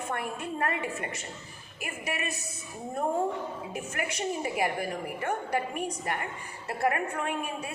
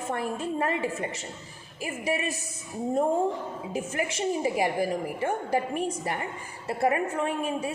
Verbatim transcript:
find the null deflection. If there is no deflection in the galvanometer, that means that the current flowing in this